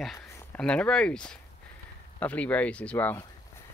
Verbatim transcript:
Yeah, and then a rose. Lovely rose as well.